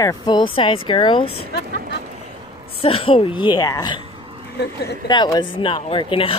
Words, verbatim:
Are full-size girls. So yeah, that was not working out.